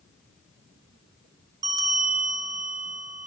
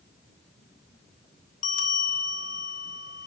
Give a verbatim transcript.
(no speech)